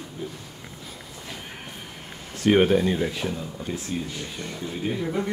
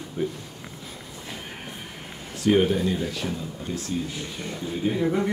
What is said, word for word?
See you at any election or receive election.